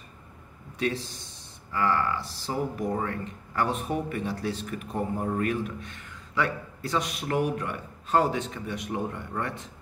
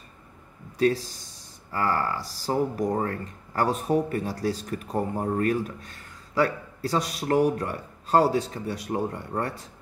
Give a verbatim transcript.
this ah so boring. I was hoping at least could come a real drive. Like, it's a slow drive. How this can be a slow drive, right?